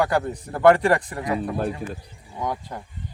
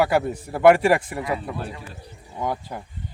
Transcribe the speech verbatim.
পাকা বীজ, এটা বাড়িতে রাখছিলেন? বাড়িতে রাখছি। আচ্ছা।